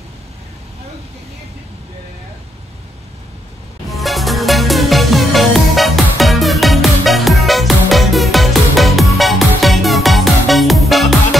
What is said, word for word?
(no speech)